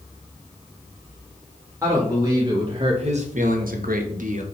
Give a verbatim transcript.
I don't believe it would hurt his feelings a great deal.